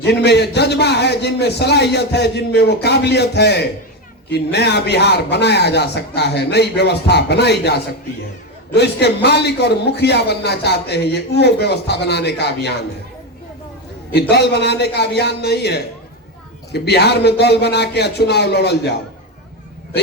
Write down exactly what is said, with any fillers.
जिनमें ये जज्बा है, जिनमें सलाहियत है, जिनमें वो काबिलियत है कि नया बिहार बनाया जा सकता है, नई व्यवस्था बनाई जा सकती है। जो इसके मालिक और मुखिया बनना चाहते हैं, ये वो व्यवस्था बनाने का अभियान है। ये दल बनाने का अभियान नहीं है कि बिहार में दल बना के चुनाव लड़ल जाओ।